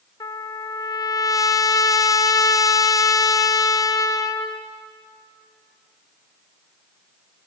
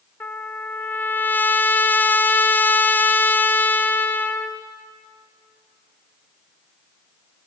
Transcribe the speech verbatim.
(no speech)